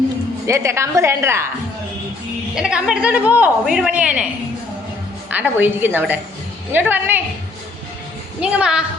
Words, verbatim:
നേരത്തെ കമ്പ് തേണ്ടാ എന്നെ കമ്പ് എടുത്തോണ്ട് പോ വീട് പണിയാനെ ആണ്ട പോയിരിക്കുന്നു അവിടെ ഇങ്ങോട്ട് വന്നേ ഇങ്ങ് വാ